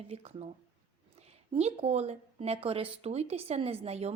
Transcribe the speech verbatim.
вікно. Ніколи не користуйтеся незнайомими